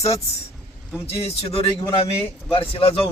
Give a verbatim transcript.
तुमची शिदोरी घेऊन आम्ही बार्शीला जाऊ.